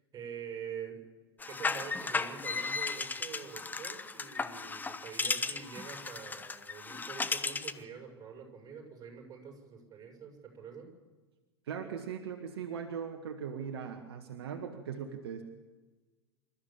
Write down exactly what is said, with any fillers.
Eh, probar la comida, pues ahí me cuentas tus experiencias, ¿te parece? Claro que sí, claro que sí. Igual yo creo que voy a ir a, a cenar algo porque es lo que te